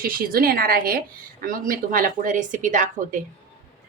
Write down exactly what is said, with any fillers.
शिजून येणार आहे. मग मी तुम्हाला पुढे रेसिपी दाखवते.